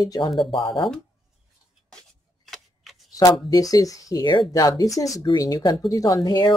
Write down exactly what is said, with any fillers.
on the bottom. So this is here. Now this is green. You can put it on hair